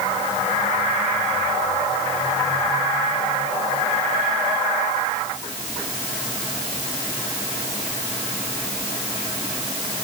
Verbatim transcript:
(no speech)